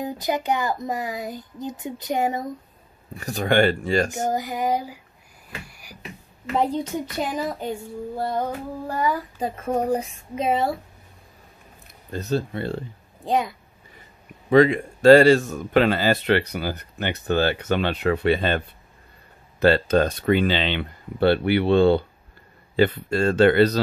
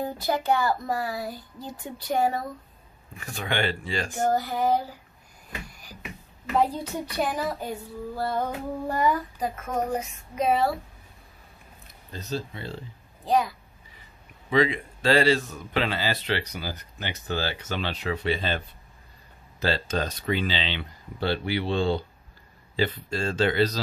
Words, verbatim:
Check out my YouTube channel. That's right, yes. Go ahead. My YouTube channel is Lola, the coolest girl. Is it really? Yeah. We're that is putting an asterisk next to that because I'm not sure if we have that uh, screen name, but we will if uh, there isn't.